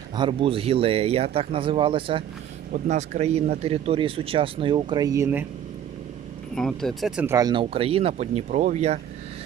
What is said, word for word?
Гарбуз Гілея, так називалася одна з країн на території сучасної України. От, це центральна Україна, Подніпров'я.